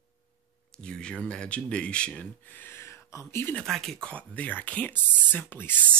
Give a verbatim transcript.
use your imagination. Um, even if I get caught there, I can't simply